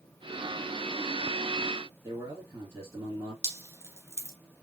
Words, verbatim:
There were other contests among moths.